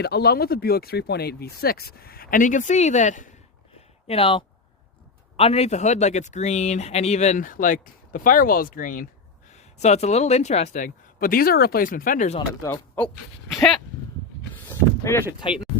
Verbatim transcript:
along with the Buick three point eight V six. And you can see that, you know, underneath the hood, like, it's green, and even like the firewall is green. So it's a little interesting. But these are replacement fenders on it, though. Oh, maybe I should tighten.